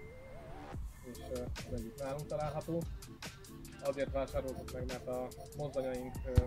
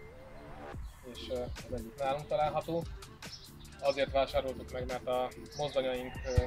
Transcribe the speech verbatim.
és uh, nálunk található. Azért vásároltuk meg, mert a mozdonyaink